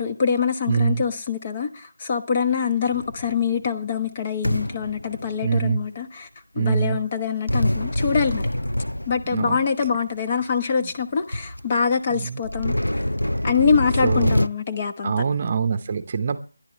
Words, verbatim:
ఇప్పుడేమన్నా హ్మ్. సంక్రాంతి వస్తుంది కదా! సో, అప్పుడన్నా అందరం ఒకసారి మీట్ అవుదాం ఇక్కడ ఈ ఇంట్లో అన్నట్టు. అది హుహు. పల్లెటూరనమాట. భలే హుహు. ఉంటది అన్నట్టు అనుకున్నాం. చూడాలి మరి. బట్ బాండ్ అయితే ఓకే. బావుంటది. ఏదైనా ఫంక్షన్ వచ్చినప్పుడు బాగా హ్మ్. కలిసిపోతాం. అన్నీ సో మాట్లాడుకుంటామనమాట గ్యాప్ అంతా. అవును. అవును. అసలు చిన్న